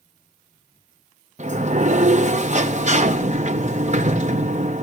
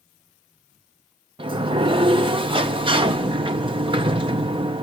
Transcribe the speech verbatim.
(no speech)